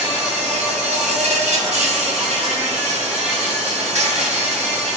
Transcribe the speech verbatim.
(no speech)